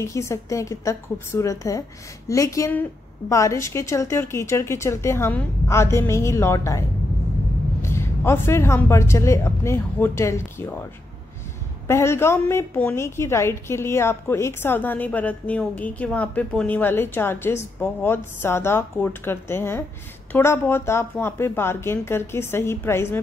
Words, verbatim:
देख ही सकते हैं कितना खूबसूरत है। लेकिन बारिश के चलते और कीचड़ के चलते हम आधे में ही लौट आए और फिर हम बढ़ चले अपने होटल की ओर। पहलगाम में पोनी की राइड के लिए आपको एक सावधानी बरतनी होगी कि वहाँ पे पोनी वाले चार्जेस बहुत ज़्यादा कोट करते हैं। थोड़ा बहुत आप वहाँ पे बार्गेन करके सही प्राइस में